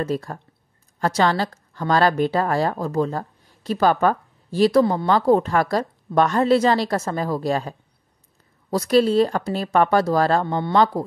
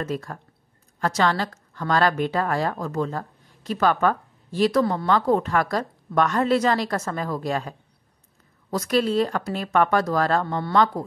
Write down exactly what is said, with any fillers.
देखा। अचानक हमारा बेटा आया और बोला कि पापा, ये तो मम्मा को उठाकर बाहर ले जाने का समय हो गया है। उसके लिए अपने पापा द्वारा मम्मा को